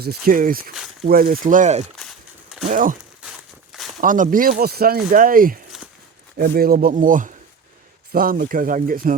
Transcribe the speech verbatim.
Just curious where this led. Well, on a beautiful sunny day, it'll be a little bit more fun because I can get some